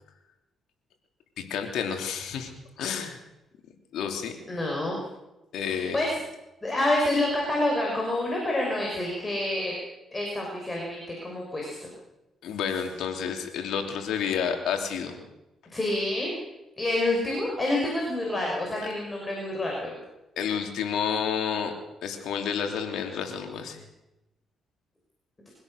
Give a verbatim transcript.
Picante no. ¿O sí? No. Eh, Pues a veces lo catalogan como uno, pero no es el que está oficialmente como puesto. bueno, entonces el otro sería ácido. Sí. Y el último, el último es muy raro, o sea, tiene un nombre muy raro. El último es como el de las almendras, algo así.